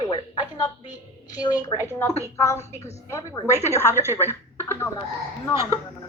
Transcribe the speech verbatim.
everywhere. I cannot be chilling or I cannot be calm because everywhere. Wait till you have your children. No, no, no, no, no, no.